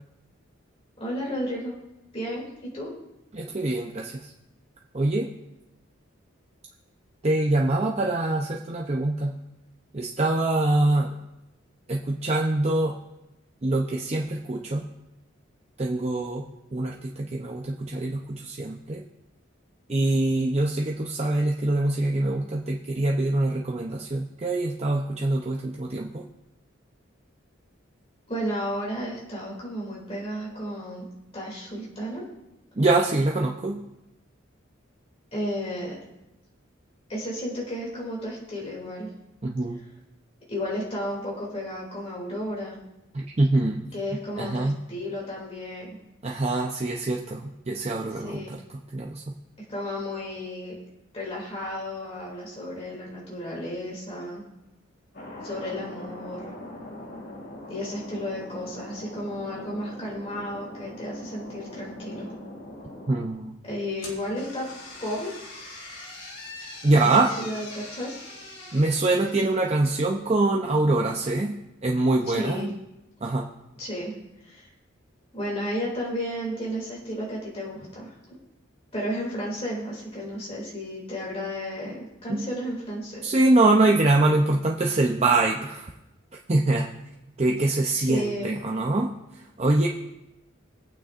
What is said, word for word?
Hola Rodrigo, bien, ¿y tú? Estoy bien, gracias. Oye, te llamaba para hacerte una pregunta. Estaba escuchando lo que siempre escucho. Tengo un artista que me gusta escuchar y lo escucho siempre. Y yo sé que tú sabes el estilo de música que me gusta. Te quería pedir una recomendación. ¿Qué has estado escuchando todo este último tiempo? Bueno, ahora he estado como muy pegada con Tash Sultana. Ya, sí, la conozco. Eh, Ese siento que es como tu estilo igual. Ujú, Igual he estado un poco pegada con Aurora, ujú. que es como tu Ajá, estilo también. ajá, sí, es cierto. Y ese ahora me gusta Sí, harto, tienes razón. es como muy relajado, habla sobre la naturaleza, sobre el amor y ese estilo de cosas, así como algo más calmado que te hace sentir tranquilo. Mm. Eh, igual está Poe, no sé si Ya. la cachas. Me suena, tiene una canción con Aurora, ¿sí? Es muy buena. Sí, Ajá. sí. Bueno, ella también tiene ese estilo que a ti te gusta, pero es en francés, así que no sé si te agrade canciones en francés. Sí, no, no hay drama, lo importante es el vibe. Que, que se siente, Sí, ¿o no? Oye,